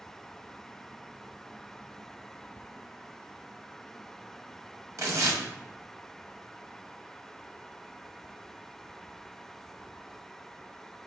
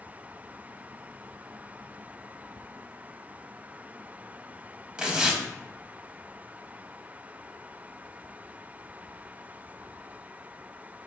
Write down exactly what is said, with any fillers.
(no speech)